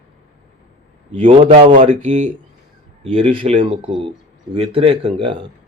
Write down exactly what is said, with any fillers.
యోధా వారికి యెరూషలేముకు వ్యతిరేకంగా